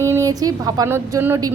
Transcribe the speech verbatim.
নিয়ে নিয়েছি ভাপানোর জন্য ডিম